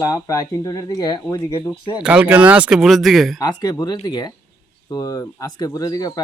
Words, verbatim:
প্রায় তিনটনের দিকে ওই দিকে ঢুকছে কালকে না আজকে ভোরের দিকে আজকে ভোরের দিকে তো আজকে ভোরের দিকে